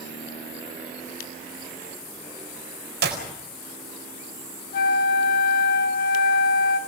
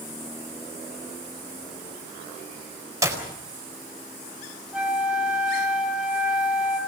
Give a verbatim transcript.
(no speech)